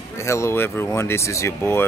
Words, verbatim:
Hello everyone, this is your boy